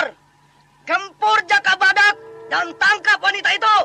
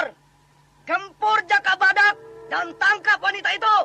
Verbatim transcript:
Gempur jaka badak dan tangkap wanita itu.